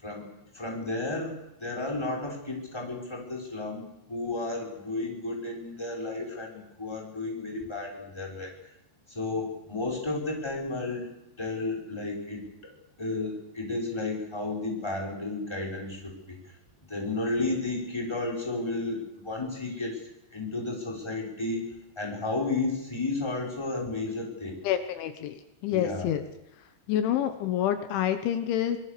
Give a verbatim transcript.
From from there, there are a lot of kids coming from the slum who are doing good in their life and who are doing very bad in their life. So most of the time, I'll tell like it. Uh, it is like how the parental guidance should be. Then only the kid also will, once he gets into the society, and how he sees also a major thing. Definitely. Yes, Yeah. yes. You know what I think is